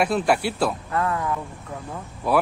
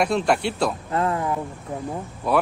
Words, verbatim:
Es un taquito. Ah, ¿cómo?